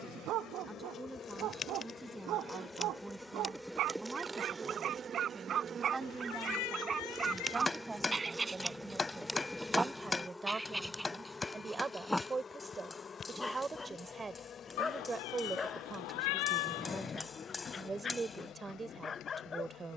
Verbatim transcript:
After all of that, once again, our, our voices alive together, thundering down the path, and jump across the fence for locking our kids, one carrying a dark lantern, and the other a toy pistol, which he held at Jim's head, with a regretful look at the party she was leaving behind her, and resolutely turned his head toward home.